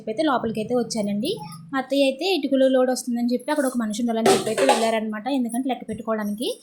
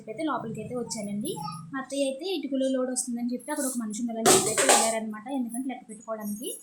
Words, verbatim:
అయితే లోపలికి అయితే వచ్చానండి. అత్తయ్య అయితే ఇటుకలు లోడ్ వస్తుందని చెప్పి అక్కడ ఒక మనిషి ఉండాలని చెప్పి అయితే వెళ్ళారనమాట, ఎందుకంటే లెక్క పెట్టుకోవడానికి.